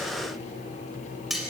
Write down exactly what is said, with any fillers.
(no speech)